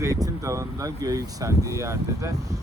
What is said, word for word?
Zeytin Dağı'nda göğe yükseldiği yerde de